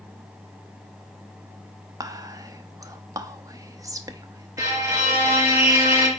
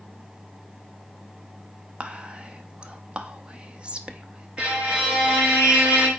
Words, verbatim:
I will always be with you.